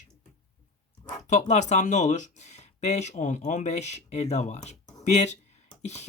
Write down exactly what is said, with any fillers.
Toplarsam ne olur? beş, on, on beş elde var. bir, iki